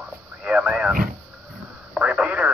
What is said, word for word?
Yeah, man. Repeater.